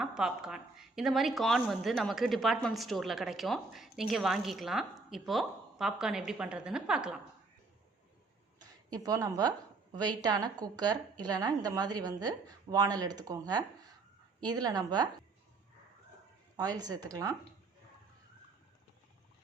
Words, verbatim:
Popcorn. இந்த மாதிரி corn வந்து நமக்கு டிபார்ட்மெண்ட் ஸ்டோரில் கிடைக்கும், நீங்கள் வாங்கிக்கலாம். இப்போது பாப்கார்ன் எப்படி பண்ணுறதுன்னு பார்க்கலாம். இப்போது நம்ம வெயிட்டான குக்கர் இல்லைனா இந்த மாதிரி வந்து வானல் எடுத்துக்கோங்க. இதில் நம்ம ஆயில் சேர்த்துக்கலாம்.